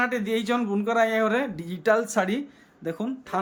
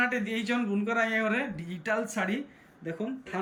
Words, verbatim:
দিয়েছন গুণ করা এ ডিজিটাল শাড়ি দেখুন।